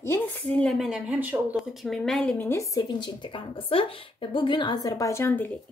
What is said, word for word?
Yine sizinle mənəm həmişə olduğu kimi müəlliminiz Sevinç İntiqam qızı və bugün Azərbaycan dili